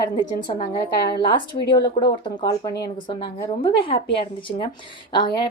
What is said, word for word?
இருந்துச்சுன்னு சொன்னாங்க. லாஸ்ட் வீடியோவில் கூட ஒருத்தவங்க கால் பண்ணி எனக்கு சொன்னாங்க. ரொம்பவே ஹாப்பியாக இருந்துச்சுங்க.